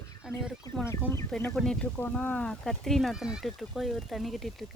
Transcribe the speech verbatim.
அனைவருக்கும் வணக்கம். இப்போ என்ன பண்ணிகிட்ருக்கோன்னா கத்திரி நாற்று நட்டுட்ருக்கோம். இவர் தண்ணி கட்டிகிட்ருக்கு.